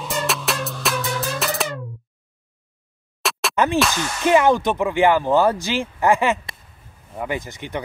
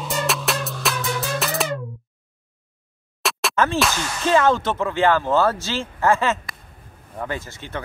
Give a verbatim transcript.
Amici, che auto proviamo oggi? Eh? Vabbè, c'è scritto